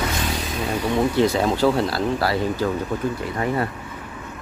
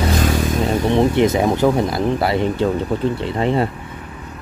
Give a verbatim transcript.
Cũng muốn chia sẻ một số hình ảnh tại hiện trường cho cô chú anh chị thấy ha.